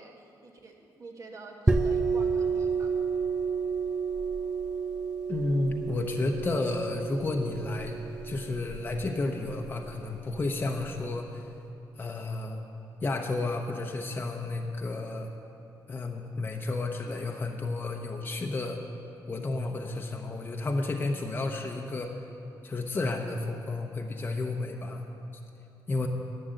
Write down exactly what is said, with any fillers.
你觉你觉得值得一逛的地方？嗯，我觉得如果你来就是来这边儿旅游的话，可能不会像说呃亚洲啊，或者是像那个嗯美洲啊之类，有很多有趣的活动啊，或者是什么。我觉得他们这边主要是一个就是自然的风光会比较优美吧，因为。